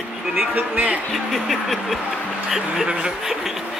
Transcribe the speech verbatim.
คืนนี้คึกแน่